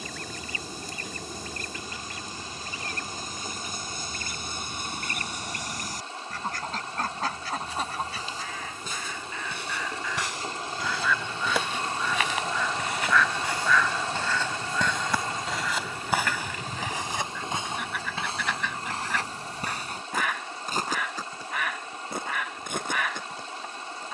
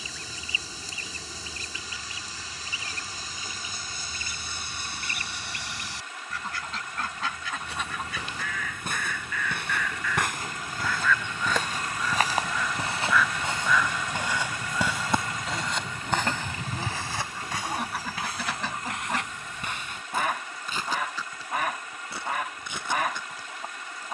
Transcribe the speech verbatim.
(no speech)